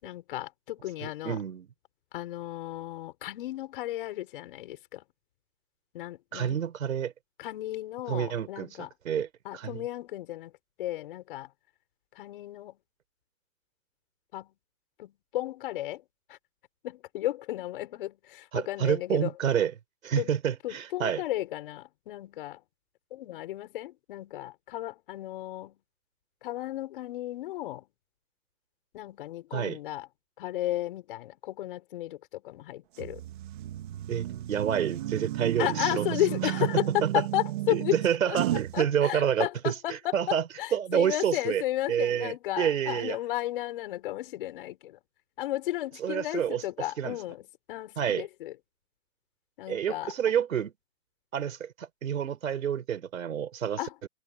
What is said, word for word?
なんか、特にあの、うん。あのーカニのカレーあるじゃないですか。なん、なカニん、のカレカニー、トムヤの、ムクンじゃななんか、くて、あ、カニ、トムヤンくんじゃなくて、なんか、カニのパップッポンカレーなんかよく名前はパ、わかんパルポンないんだけど、カレプッ、ー。プッポンカはい。レーかななんか、そういうのありませんなんか、皮、あのー皮のカニの、なんか煮はい。込んだカレーみたいな、ココナッツミルクとかも入ってる。え、やばい。全然タイ料理あ、あ、素人すぎた。そうですか。そうですか。全然わからなかったです。そうで、す美味しいません、すそうっすね。いません。なんえー、いやか、いやいやいや、あの、マイナーなのかもしれないけど。あ、もちろんチそれキンライがすごいおす、お好スとか、うん、きなんですか？すあ、好きではい。す。なんえ、よく、か、それよく、あれですか、た日本のタイ料理店とかでも探あ、す